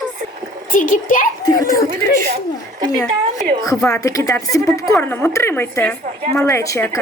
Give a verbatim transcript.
Тільки п'ять? Тихо, тихо, тихо. Ні. Хвати кидатися попкорном, отримайте. Малеча яка.